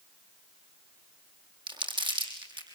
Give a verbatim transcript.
(no speech)